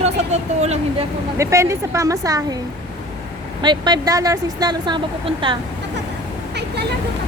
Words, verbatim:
Sa totoo lang, hindi ako nag- Depende sa pamasahe. May five dollars, six dollars, saan ka ba pupunta? five dollars